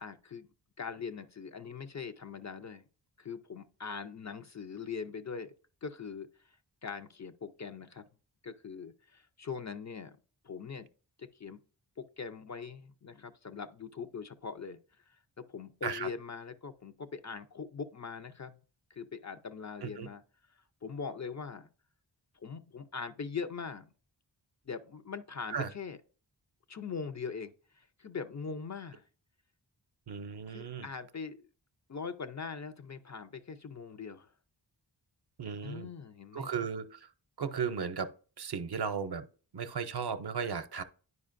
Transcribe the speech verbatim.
อา คือการเรียนหนังสืออันนี้ไม่ใช่ธรรมดาด้วย คือผมอ่านหนังสือเรียนไปด้วย ก็คือการเขียนโปรแกรมนะครับ ก็คือช่วงนั้นเนี่ย ผมเนี่ยจะเขียนโปรแกรมไว้นะครับสำหรับยูทูบโดยเฉพาะเลย แล้วผมไปอา คเรรีับ ยนมา แล้วก็ผมก็ไปอ่าน Cookbook มานะครับ คือไปอ่านตำราอเือฮรียนึ มา ผมบอกเลยว่า ผม ผมอ่านไปเยอะมาก แบบ ม มันผ่านอไปา แค่ชั่วโมงเดียวเอง คือแบบงงมาก อืคืออ่าม นไป ร้อย กว่าหน้าแล้ว ทำไมผ่านไปแค่ชั่วโมงเดียว อืเอม อ เห็นไหม? ก็คือ ก็คือเหมือนกับสิ่งที่เราแบบไม่ค่อยชอบ ไม่ค่อยอยากทำ